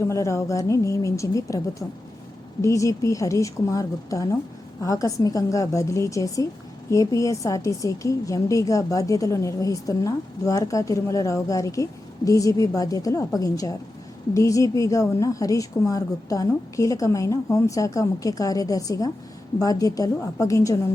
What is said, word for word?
తిరుమలరావు గారిని నియమించింది ప్రభుత్వం. డీజీపీ హరీష్ కుమార్ గుప్తాను ఆకస్మికంగా బదిలీ చేసి ఏపీఎస్ఆర్టీసీకి ఎండీగా బాధ్యతలు నిర్వహిస్తున్న ద్వారకా తిరుమలరావు గారికి డీజీపీ బాధ్యతలు అప్పగించారు. డీజీపీగా ఉన్న హరీష్ కుమార్ గుప్తాను కీలకమైన హోంశాఖ ముఖ్య కార్యదర్శిగా బాధ్యతలు అప్పగించనున్నారు.